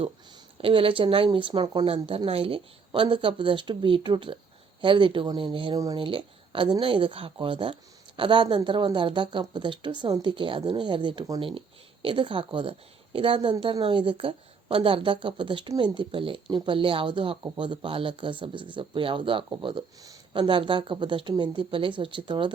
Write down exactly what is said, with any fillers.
ಇವೆಲ್ಲ ಚೆನ್ನಾಗಿ ಮಿಕ್ಸ್ ಮಾಡ್ಕೊಂಡ ನಂತರ ನಾ ಇಲ್ಲಿ ಒಂದು ಕಪ್ದಷ್ಟು ಬೀಟ್ರೂಟ್ ಹೆರೆದಿಟ್ಟುಕೊಂಡಿನಿ ಹೆರುಮಣಿಲಿ, ಅದನ್ನು ಇದಕ್ಕೆ ಹಾಕ್ಕೊಳ್ಳೋದ. ಅದಾದ ನಂತರ ಒಂದು ಅರ್ಧ ಕಪ್ದಷ್ಟು ಸೌಂತಿಕಾಯಿ ಅದನ್ನು ಹೆರೆದಿಟ್ಟುಕೊಂಡಿನಿ, ಇದಕ್ಕೆ ಹಾಕೋದ. ಇದಾದ ನಂತರ ನಾವು ಇದಕ್ಕೆ ಒಂದು ಅರ್ಧ ಕಪ್ದಷ್ಟು ಮೆಂತಿ ಪಲ್ಯ, ನೀವು ಪಲ್ಯ ಯಾವುದೂ ಹಾಕ್ಕೋಬೋದು, ಪಾಲಕ್ ಸಬ್ಬಸಿಗೆ ಸೊಪ್ಪು ಯಾವುದೂ ಹಾಕ್ಕೋಬೋದು. ಒಂದು ಅರ್ಧ ಕಪ್ದಷ್ಟು ಮೆಂತಿ ಪಲ್ಯ ಸ್ವಚ್ಛ ತೊಳೆದು